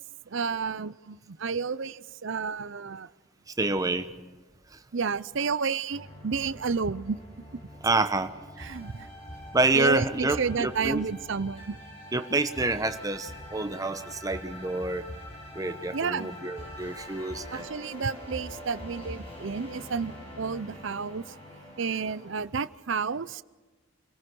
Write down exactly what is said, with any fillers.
um, I always uh, Stay away. yeah, stay away being alone. Uh-huh. But I always your make sure your that your I am place with someone. your place there has this old house, the sliding door where you have to Yeah, remove your, your shoes and actually, the place that we live in is an old house, and uh, that house